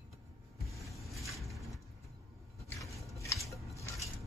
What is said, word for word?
(no speech)